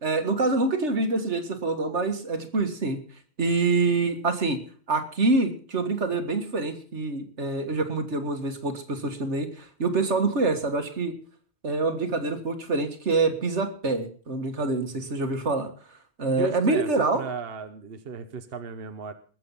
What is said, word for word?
É, no caso, eu nunca tinha visto desse jeito que você falou, não, mas é tipo isso, sim. E, assim, aqui tinha uma brincadeira bem diferente que é, eu já comentei algumas vezes com outras pessoas também, e o pessoal não conhece, sabe? Eu acho que é uma brincadeira um pouco diferente que é pisa-pé. É uma brincadeira, não sei se você já ouviu falar. Que É, é bem diferença literal. para. Deixa eu refrescar minha memória.